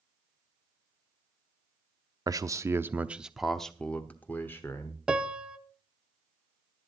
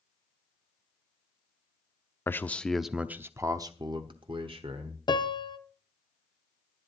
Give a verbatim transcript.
I shall see as much as possible of the glacier and